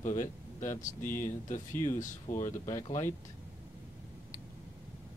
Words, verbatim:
of it. That's the the fuse for the backlight.